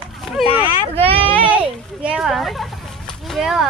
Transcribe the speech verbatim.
Tám. Ghê. Ghê hả? Ghê hả?